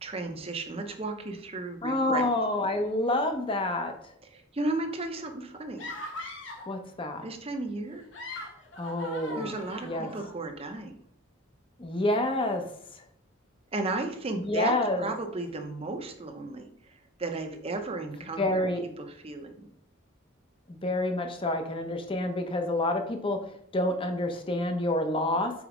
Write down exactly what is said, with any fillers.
transition. Let's walk you through regret. Oh, I love that. You know, I'm going to tell you something funny. What's that? This time of year, oh, there's a lot of yes. people who are dying. Yes. And I think yes. that's probably the most lonely that I've ever encountered Very. people feeling. Very much so. I can understand, because a lot of people don't understand your loss